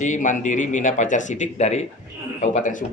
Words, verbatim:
Mandiri Mina Pacar Sidik dari Kabupaten Subang.